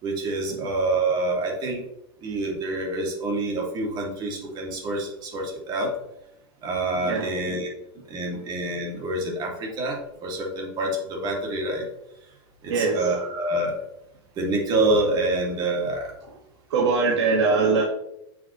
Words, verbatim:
which is uh, I think the, there is only a few countries who can source source it out. Uh, Yeah. in in in where is it, Africa, for certain parts of the battery, right? It's uh, Yes. uh, the nickel and uh, Cobalt and all.